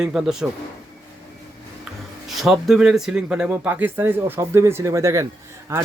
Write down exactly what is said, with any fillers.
Ceiling fan দর্শক, শব্দ মিলে সিলিং ফ্যান এবং পাকিস্তানি শব্দ মিলে সিলিং ফ্যান দেখেন। আর